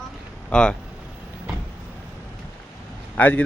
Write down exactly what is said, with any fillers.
हाँ आज